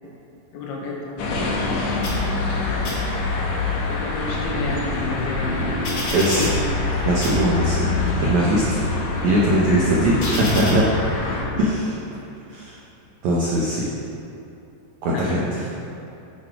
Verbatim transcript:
Yo creo que esto. Es así como así, ya me has visto. Y yo también te he visto a ti. Entonces, sí. ¿Cuánta gente?